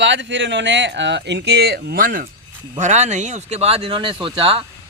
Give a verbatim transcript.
बाद फिर इन्होंने इनके मन भरा नहीं, उसके बाद इन्होंने सोचा